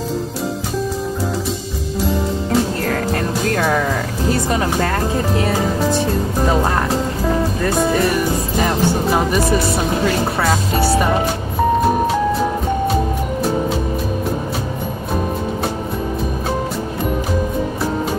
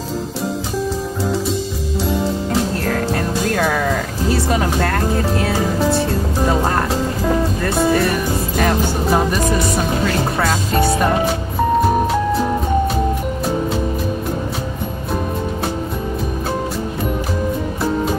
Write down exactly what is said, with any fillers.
In here, and we are, he's gonna back it into the lot. This is absolute, no, this is some pretty crafty stuff.